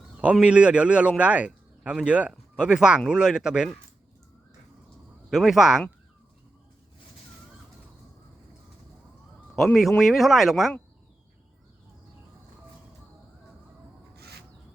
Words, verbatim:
เพราะมีเรือเดี๋ยวเรือลงได้ถ้ามันเยอะเฮ้ยไปฝั่งนู้นเลยตะเบนหรือไม่ฝั่งผมมีคงมีไม่เท่าไหร่หรอกมั้ง